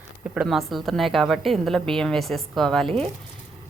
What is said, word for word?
ఇప్పుడు మసులుతున్నాయి కాబట్టి ఇందులో బియ్యం వేసేసుకోవాలి.